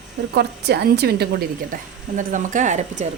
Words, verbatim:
ഒരു കുറച്ച് അഞ്ച് മിനിറ്റും കൂടി ഇരിക്കട്ടെ. എന്നിട്ട് നമുക്ക് അരപ്പ് ചേർക്കാം.